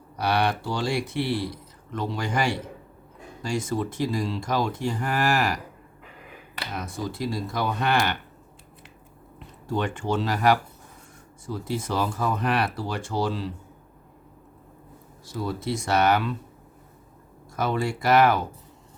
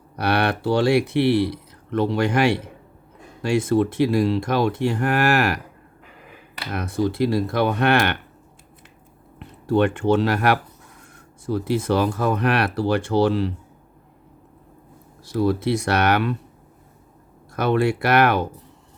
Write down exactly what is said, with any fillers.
ตัวเลขที่ลงไว้ให้ในสูตรที่หนึ่งเข้าที่ห้าสูตรที่หนึ่งเข้าห้าตัวชนนะครับสูตรที่สองเข้าห้าตัวชนสูตรที่สามเข้าเลขเก้า